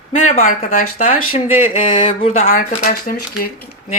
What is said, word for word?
Merhaba arkadaşlar. Şimdi e, burada arkadaş demiş ki ne